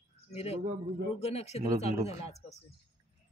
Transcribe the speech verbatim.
मृग मृग नक्षत्र चालू झालं आजपासून.